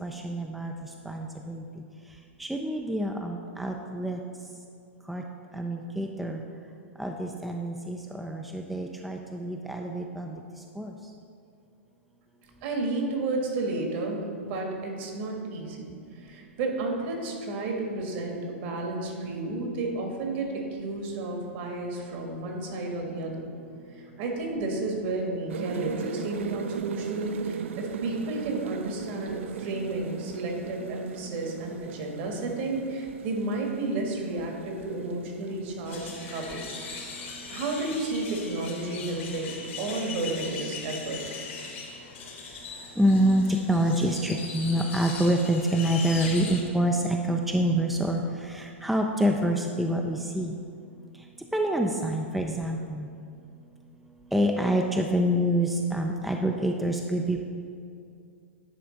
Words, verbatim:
question about responsibility. Should media um, outlets cart, I mean, cater of these tendencies, or should they try to leave elevate public discourse? I lean towards the later, but it's not easy. When outlets try to present a balanced view, they often get accused of bias from one side or the other. I think this is where media literacy becomes crucial. If people can understand framing, selective emphasis, and agenda setting, they might be less reactive to emotionally charged coverage. How do you see technology limiting or hurting this effort? Mm, technology is tricky. You know, algorithms can either reinforce echo chambers or help diversity what we see, depending on the sign. For example, A I-driven news um, aggregators could be